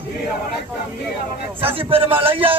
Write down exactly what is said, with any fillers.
சசி பெருமாள் ஐயா